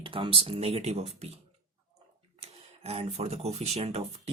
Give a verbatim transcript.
it comes negative of p, and for the coefficient of t